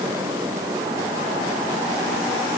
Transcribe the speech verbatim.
(no speech)